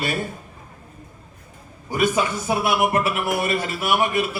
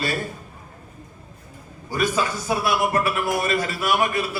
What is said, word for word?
ഒരു സഹസ്രനാമ പഠനമോ ഒരു ഹരിനാമ കീർത്തനമോ